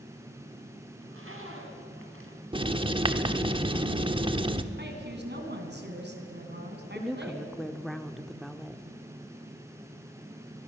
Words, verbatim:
I accuse no one, sir, said Wilmot. The I newcomer relate. glared round at the valet.